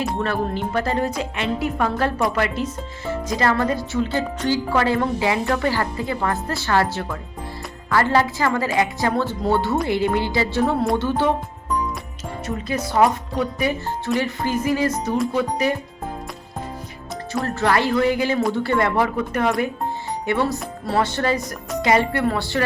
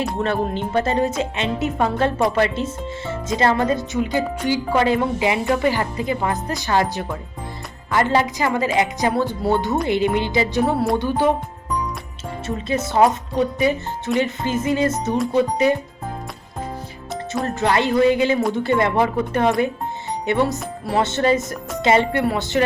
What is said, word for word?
গুণাগুণ। নিম পাতা রয়েছে অ্যান্টি ফাঙ্গাল প্রপার্টিস, যেটা আমাদের চুলকে ট্রিট করে এবং ড্যান্ড্রফের হাত থেকে বাঁচতে সাহায্য করে। আর লাগছে আমাদের এক চামচ মধু এই রেমেডিটার জন্য। মধু তো চুলকে সফট করতে, চুলের ফ্রিজিনেস দূর করতে, চুল ড্রাই হয়ে গেলে মধুকে ব্যবহার করতে হবে এবং ময়শ্চারাইজ স্ক্যাল্পে ময়শ্চারাইজ